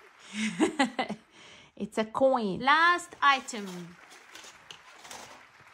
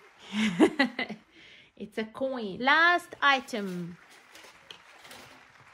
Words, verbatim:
It's a coin. Last item.